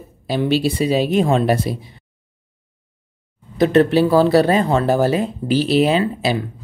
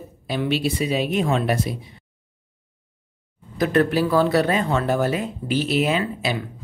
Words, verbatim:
M B किससे जाएगी, Honda से। तो ट्रिपलिंग कौन कर रहे हैं, होंडा वाले, डी ए एन एम।